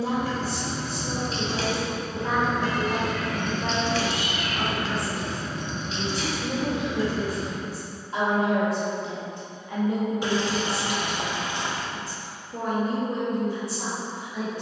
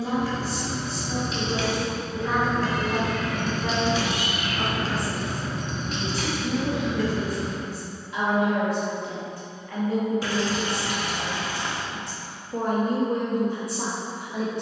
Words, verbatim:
Mountains snow divided Latin America into various archipelagos, with numerous rivers which our nerves forget, and no more than a passing flight of time. For I knew where you had sunk, and it was